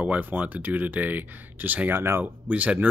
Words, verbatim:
our wife wanted to do today, just hang out. Now, we just had nurse